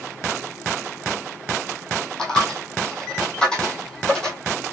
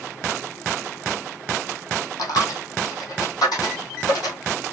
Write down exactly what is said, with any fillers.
(no speech)